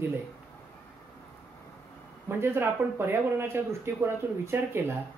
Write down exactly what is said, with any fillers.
दिलंय. म्हणजे जर आपण पर्यावरणाच्या दृष्टिकोनातून विचार केला